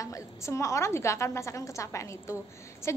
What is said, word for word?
Semua orang juga akan merasakan kecapean itu. Saya